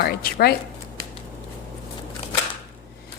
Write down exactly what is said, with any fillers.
March, right?